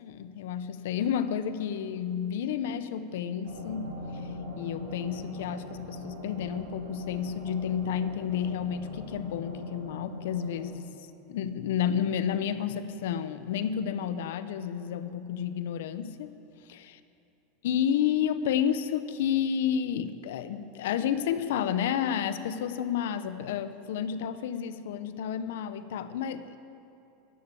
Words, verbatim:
Hum, eu acho isso aí uma coisa que vira e mexe eu penso, e eu penso que acho que as pessoas perderam um pouco o senso de tentar entender realmente o que que é bom, o que que é mal, porque às vezes, n- na, no meu- na minha concepção, nem tudo é maldade, às vezes é um pouco de ignorância. E eu penso que eh, a gente sempre fala, né? "Ah, as pessoas são más, ah, fulano de tal fez isso, fulano de tal é mal e tal. Mas